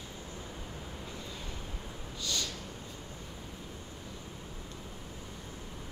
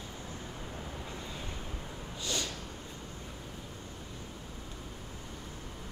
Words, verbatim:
(no speech)